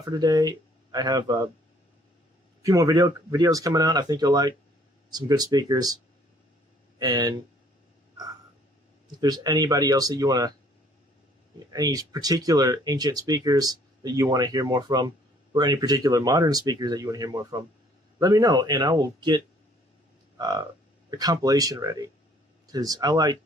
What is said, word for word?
for today. I have a few more video videos coming out. I think you'll like some good speakers. And uh, if there's anybody else that you want to, any particular ancient speakers that you want to hear more from, or any particular modern speakers that you want to hear more from, let me know, and I will get uh, a compilation ready, because I like